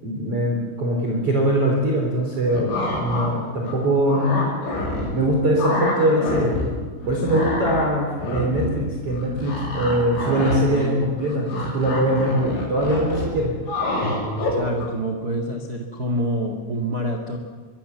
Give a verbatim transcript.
me como que quiero verlo al tiro, entonces no, tampoco me gusta ese aspecto de la serie. Por eso me gusta eh, Netflix, que Netflix eh, sube la serie completa, entonces tú la puedes ver todas las veces que quieres. Claro, como puedes hacer como un maratón.